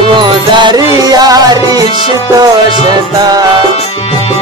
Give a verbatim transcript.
मोजारी यारी शितोषता